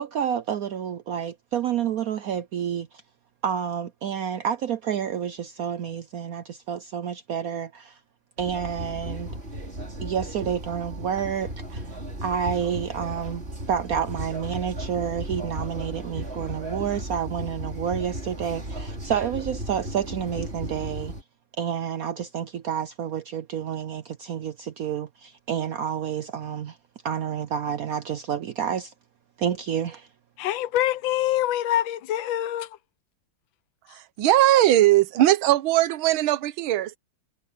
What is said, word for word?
woke up a little like feeling a little heavy. Um, and after the prayer, it was just so amazing. I just felt so much better. And yesterday during work, I um, found out my manager, he nominated me for an award. So I won an award yesterday. So it was just so, such an amazing day. And I just thank you guys for what you're doing and continue to do and always um, honoring God. And I just love you guys. Thank you. Hey, Brittany, we love you too. Yes, Miss Award winning over here.